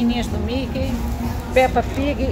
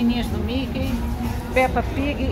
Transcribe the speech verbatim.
Minhas do Mickey, Peppa Pig